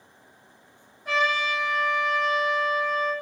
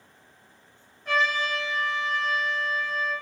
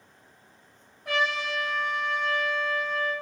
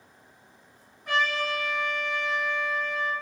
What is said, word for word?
(no speech)